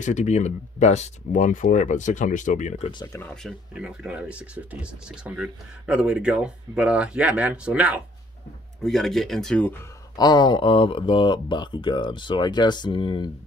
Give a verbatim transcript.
six fifty being the best one for it, but six hundred still being a good second option. You know, if you don't have any six fifties, six hundred, another way to go. But uh, yeah, man. So now we got to get into all of the Bakugan. So I guess in